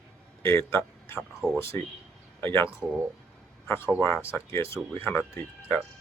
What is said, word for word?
เอตทะโหสิอยังโขภควาสักเกสุวิหรติจะ